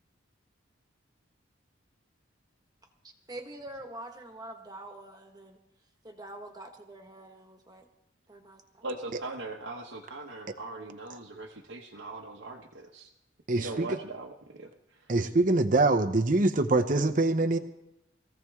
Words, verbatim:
Maybe they're watching a lot of Dawa, and then the Dawa got to their head and was like, they're not that Alex way. O'Connor, Alex O'Connor already knows the refutation of all those arguments. Hey, He don't watch speaking, that one video. hey, speaking of Dawa, did you used to participate in any